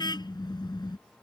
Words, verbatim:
(no speech)